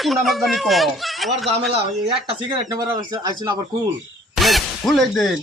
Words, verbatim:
কি নামক জানি ক আমার ঝামেলা একটা সিগারেট নেবার আছে আইছিল আবার কুল কুল এক দিন